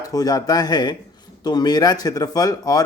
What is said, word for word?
हो जाता है तो मेरा क्षेत्रफल और